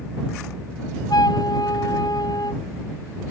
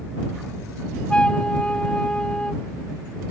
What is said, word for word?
(no speech)